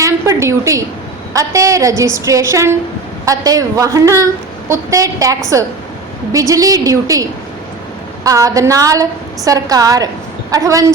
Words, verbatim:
stamp duty ਅਤੇ registration ਅਤੇ ਵਾਹਨਾਂ ਉੱਤੇ ਟੈਕਸ, ਬਿਜਲੀ ਡਿਊਟੀ ਆਦਿ ਨਾਲ ਸਰਕਾਰ ਅਠਵੰਜਾ